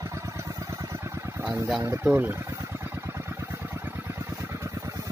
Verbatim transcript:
Panjang betul.